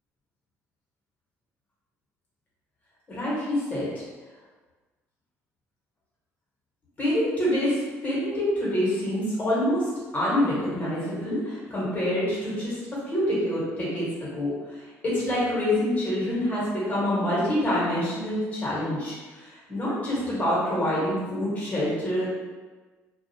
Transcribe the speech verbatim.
Rightly said. Parent today's parenting today seems almost unrecognizable compared to just a few deca- decades ago. It's like raising children has become a multi-dimensional challenge, not just about providing food, shelter,